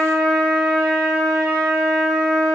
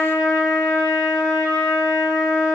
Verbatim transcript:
(no speech)